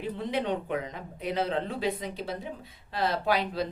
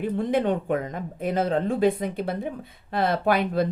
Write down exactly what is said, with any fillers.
ಮುಂದೆ ನೋಡ್ಕೊಳ್ಳೋಣ. ಏನಾದರೂ ಅಲ್ಲೂ ಬೆಸ್ ಸಂಖ್ಯೆ ಬಂದರೆ ಪಾಯಿಂಟ್ ಬಂದು